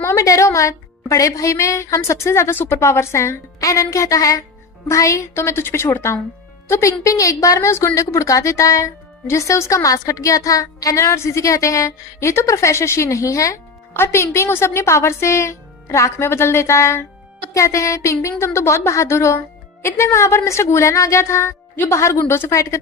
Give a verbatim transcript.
Mummy डरो मत, बड़े भाई में हम सबसे ज्यादा सुपर पावर्स हैं। एनन कहता है भाई तो मैं तुझ पे छोड़ता हूँ। तो पिंग पिंग एक बार में उस गुंडे को भुड़का देता है जिससे उसका मास्क हट गया था। एनन और जीजी कहते हैं ये तो प्रोफेसर शी नहीं है, और पिंग पिंग उसे अपनी पावर से राख में बदल देता है। तो कहते हैं पिंग पिंग तुम तो बहुत बहादुर हो। इतने वहाँ पर मिस्टर गुलेन आ गया था जो बाहर गुंडों से फाइट कर